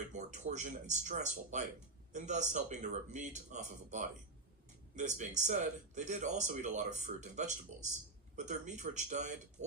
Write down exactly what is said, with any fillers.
more torsion and stressful biting, and thus helping to rip meat off of a body. This being said, they did also eat a lot of fruit and vegetables, but their meat-rich diet